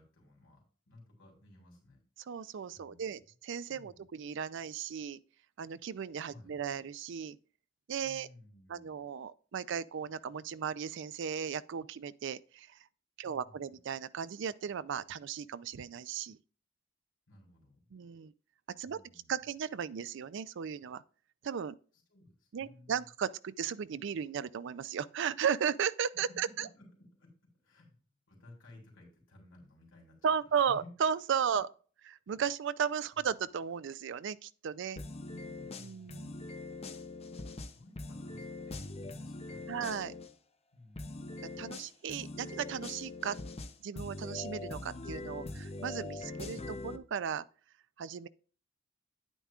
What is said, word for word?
やっても、まあ、なんとかできますね。そうそうそう。で、うん。先生もうん。特にいらないし、あの、気分で始はい。められるし、うーで、あん。の、毎回こうなんか持ち回りで先生役を決めて、今日はこれみうん。たいな感じでやってれば、まあ、楽しいかもしれないし。なるほど。うん。集まるきっうん。かけになればいいんですよね、そういうのは。多分、そうですね、何ね。個か作ってすぐにビールになると思いますよ。歌会とか言って単なる飲み会になっちゃうそうそう、わけですね。そうそう。昔も多分そうだったと思うんですよね、きっとね。ま、でもそれっていいですね、確かに。はい。うん。あ、楽しい何が楽しいか、自分は楽しめるのかっていうのを、まず見つけるところから始め